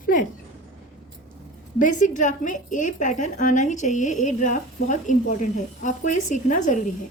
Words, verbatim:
Flat. Basic draft में ए pattern आना ही चाहिए। ए ड्राफ्ट बहुत इंपॉर्टेंट है, आपको ये सीखना ज़रूरी है।